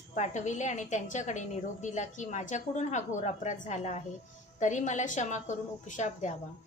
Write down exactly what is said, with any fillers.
पाठविले आणि त्यांच्याकडे निरोप दिला की माझ्याकडून हा घोर अपराध झाला आहे, तरी मला क्षमा करून उपशाप द्यावा.